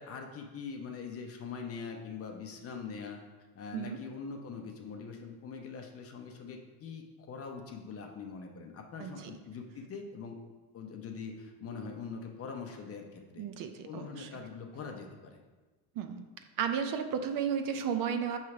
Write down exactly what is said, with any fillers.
আর কি, কি মানে এই যে সময় নেয়া কিংবা বিশ্রাম নেয়া আ হুম। নাকি অন্য কোনো কিছু মোটিভেশন কমে গেলে আসলে সঙ্গে, সঙ্গে কি করা উচিত বলে আপনি মনে করেন? আপনার আ স জি। যুক্তিতে এবং ও যদি মনে হয় অন্যকে পরামর্শ দেওয়ার ক্ষেত্রে জি, জি কোন ধরনের অবশ্যই। কাজগুলো করা যেতে পারে? হুম। আমি আসলে প্রথম এই ওই যে সময় নেওয়া